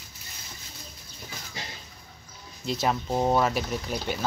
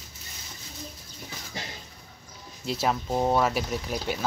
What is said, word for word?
Dicampur ada beri kelipik